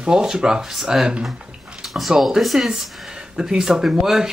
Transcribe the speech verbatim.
photographs. Um, so this is the piece I've been working